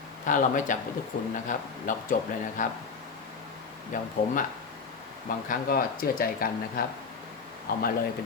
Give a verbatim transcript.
ถ้าเราไม่จับพุทธคุณนะครับเราจบเลยนะครับอย่างผมอ่ะบางครั้งก็เชื่อใจกันนะครับเอามาเลยเป็น